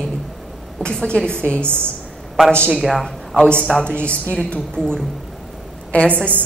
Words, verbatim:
O que foi que ele fez para chegar ao estado de espírito puro? Essas